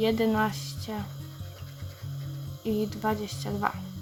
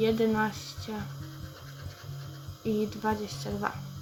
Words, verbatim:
jedenaście i dwadzieścia dwa.